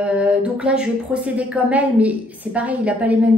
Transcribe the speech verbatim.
Euh, donc là, je vais procéder comme elle, mais c'est pareil, il n'a pas les mêmes